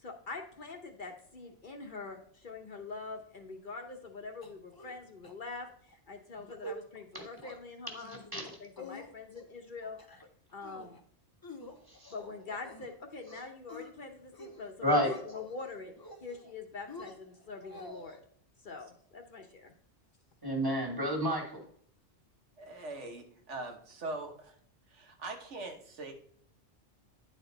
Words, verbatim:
So I planted that seed in her, showing her love, and regardless of whatever, we were friends, we would laugh. I tell her that I was praying for her family in Hamas, I was praying for my friends in Israel. Um, but when God said, okay, now you already planted the seed, so right. we'll water it, here she is baptized and serving the Lord. So that's my share. Amen. Brother Michael. Hey, uh, so I can't say